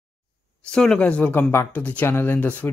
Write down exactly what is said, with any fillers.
So hello guys, welcome back to the channel. In this video